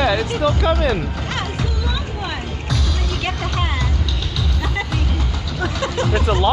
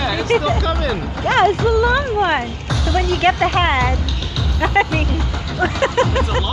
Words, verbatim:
Yeah, it's still coming. Yeah, it's a long one. So when you get the head, I mean... it's a long